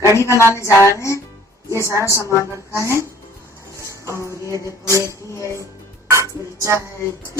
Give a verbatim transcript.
कढ़ी बनाने जा रहे हैं। ये सारा सामान रखा है और ये देखो मेथी है, मिर्चा है,